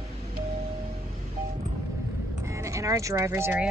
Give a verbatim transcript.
And in our driver's area,